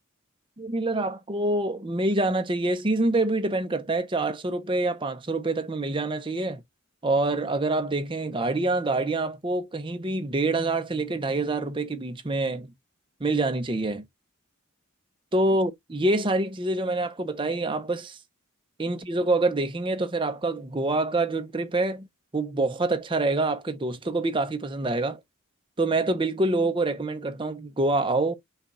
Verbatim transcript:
Two wheeler आपको मिल जाना चाहिए, सीजन पे भी डिपेंड करता है, चार सौ रुपये या पाँच सौ रुपये तक में मिल जाना चाहिए। और अगर आप देखें गाड़ियाँ गाड़ियाँ आपको कहीं भी डेढ़ हज़ार से लेकर ढाई हज़ार रुपये के बीच में मिल जानी चाहिए। तो ये सारी चीज़ें जो मैंने आपको बताई, आप बस इन चीज़ों को अगर देखेंगे तो फिर आपका गोवा का जो ट्रिप है वो बहुत अच्छा रहेगा, आपके दोस्तों को भी काफ़ी पसंद आएगा। तो मैं तो बिल्कुल लोगों को रेकमेंड करता हूँ कि गोवा आओ।